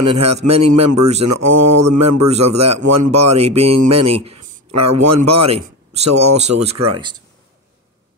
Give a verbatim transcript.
and hath many members, and all the members of that one body, being many, are one body, so also is Christ.